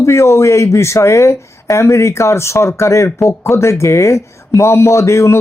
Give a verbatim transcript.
এই বিষয়ে আমেরিকার সরকারের পক্ষ থেকে মোহাম্মদ ইউনূস